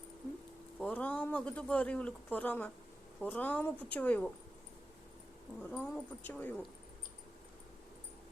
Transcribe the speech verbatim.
பொறாமக்குது பாரு, இவளுக்கு பொறாம பொறாம பிடிச்ச வைவோ பொறாம பிடிச்ச வைவோ